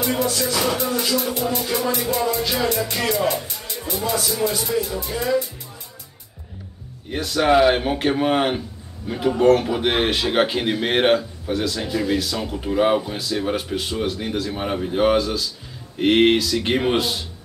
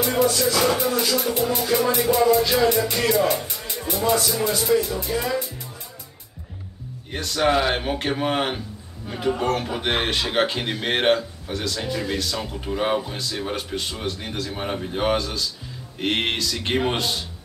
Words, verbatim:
E vocês cantando junto com o Kemani Guabajani aqui, ó. O máximo respeito, ok? Yes, irmão Keman, muito bom poder chegar aqui em Limeira, fazer essa intervenção cultural, conhecer várias pessoas lindas e maravilhosas. E seguimos